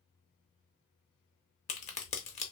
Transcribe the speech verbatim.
(no speech)